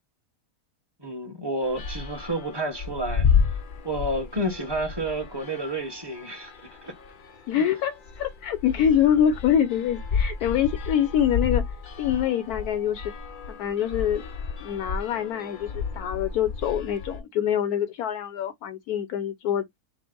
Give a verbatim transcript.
嗯，我其实喝不太出来，我更喜欢喝国内的瑞幸。你可以用个国内的微信，哎，微信微信的那个定位大概就是，它反正就是拿外卖，就是打了就走那种，就没有那个漂亮的环境跟桌子。